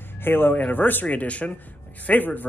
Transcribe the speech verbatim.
Halo Anniversary Edition, my favorite version,